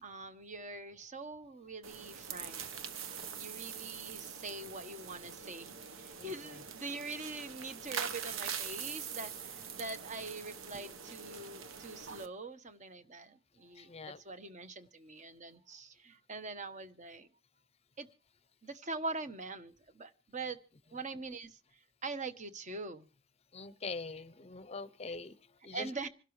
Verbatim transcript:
Um, you're so really frank. You really say what you want to say. Do you really need to rub it on my face that that I replied too too slow, something like that? He, Yeah. that's what he mentioned to me, and then and then I was like, it. That's not what I meant. But but what I mean is, I like you too. Okay. mm, Okay. You just And then